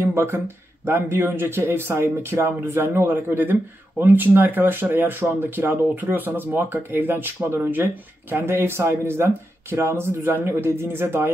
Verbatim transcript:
Bakın ben bir önceki ev sahibime kiramı düzenli olarak ödedim. Onun için de arkadaşlar eğer şu anda kirada oturuyorsanız muhakkak evden çıkmadan önce kendi ev sahibinizden kiranızı düzenli ödediğinize dair